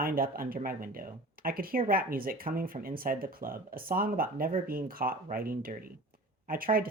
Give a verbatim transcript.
lined up under my window. I could hear rap music coming from inside the club, a song about never being caught writing dirty. I tried to